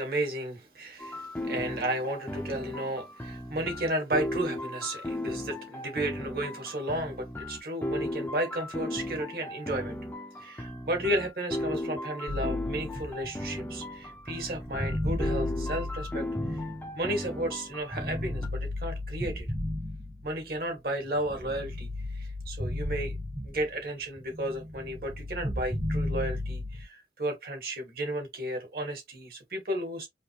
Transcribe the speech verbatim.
amazing. And I wanted to tell, you know, money cannot buy true happiness. This is the debate, you know, going for so long, but it's true. Money can buy comfort, security, and enjoyment. But real happiness comes from family love, meaningful relationships, peace of mind, good health, self-respect. Money supports, you know, ha- happiness, but it can't create it. Money cannot buy love or loyalty. So you may get attention because of money, but you cannot buy true loyalty, pure friendship, genuine care, honesty. So people who